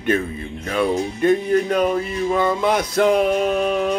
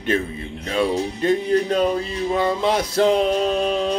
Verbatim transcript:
Do you know, do you know you are my son?